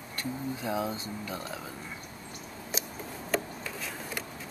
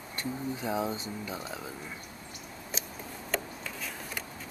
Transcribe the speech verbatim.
two thousand eleven.